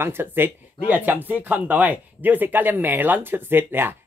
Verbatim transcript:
出色，你又暫時看到誒，要食嗰啲梅卵出色咧。